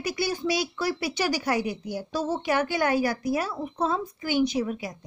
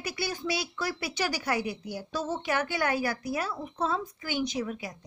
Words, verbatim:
Automatically उसमें एक कोई पिक्चर दिखाई देती है तो वो क्या कहलाई जाती है, उसको हम स्क्रीन शेवर कहते हैं।